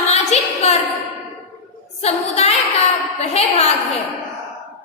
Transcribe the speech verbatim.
सामाजिक वर्ग समुदाय का वह भाग है